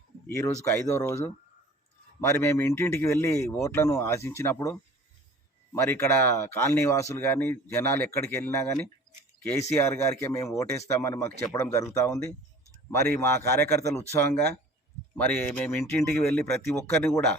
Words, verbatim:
ఈ రోజుకు ఐదో రోజు. మరి మేము ఇంటింటికి వెళ్ళి ఓట్లను ఆశించినప్పుడు మరి ఇక్కడ కాలనీ వాసులు కానీ జనాలు ఎక్కడికి వెళ్ళినా కానీ కేసీఆర్ గారికే మేము ఓటేస్తామని మాకు చెప్పడం జరుగుతూ ఉంది. మరి మా కార్యకర్తలు ఉత్సాహంగా మరి మేము ఇంటింటికి వెళ్ళి ప్రతి ఒక్కరిని కూడా